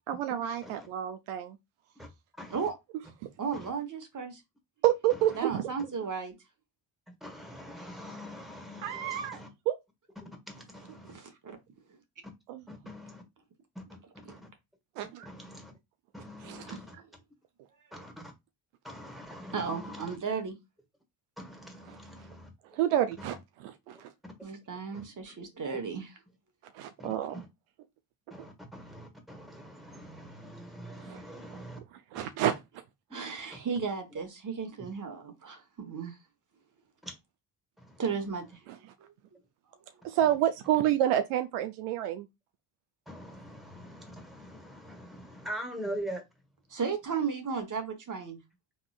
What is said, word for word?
I want to write that long thing. Oh, oh Lord Jesus Christ. That don't sound too right. Uh-oh, I'm dirty. Who dirty? Miss Diane says she's dirty. Oh. He got this. He can clean her up. Mm-hmm. So there's my... So what school are you going to attend for engineering? I don't know yet. So you're telling me you're going to drive a train?